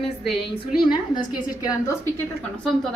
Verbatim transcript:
de insulina, entonces quiere decir que dan dos piquetes, bueno, son todas